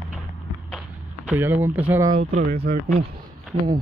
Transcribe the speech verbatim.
Pues ya le voy a empezar a dar otra vez, a ver cómo, cómo